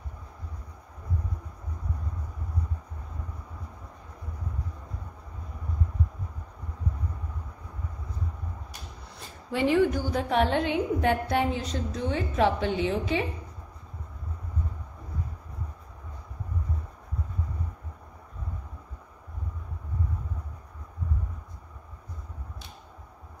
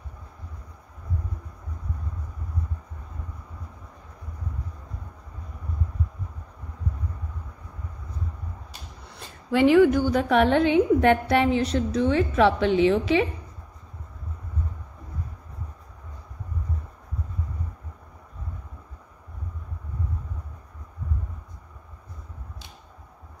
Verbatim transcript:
When you do the coloring, that time you should do it properly, okay?